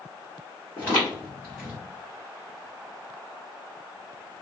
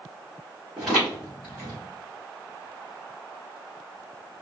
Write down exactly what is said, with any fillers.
(no speech)